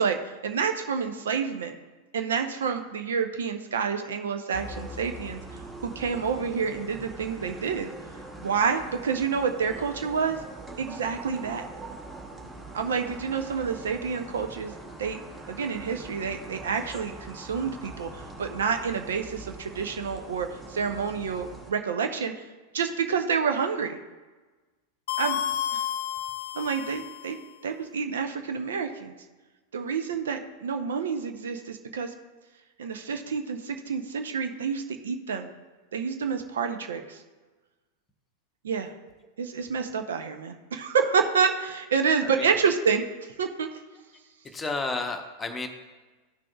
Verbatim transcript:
Like, and that's from enslavement. And that's from the European, Scottish, Anglo-Saxon Sapiens who came over here and did the things they did. Why? Because you know what their culture was? Exactly that. I'm like, did you know some of the Sapien cultures, they, again, in history, they, they actually consumed people, but not in a basis of traditional or ceremonial recollection, just because they were hungry. I'm, I'm like, they, they, they was eating African Americans. The reason that no mummies exist is because in the fifteenth and sixteenth century, they used to eat them. They used them as party tricks. Yeah, it's, it's messed up out here, man. It is, but interesting. It's, uh, I mean,